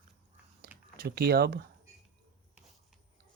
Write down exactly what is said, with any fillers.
चूँकि अब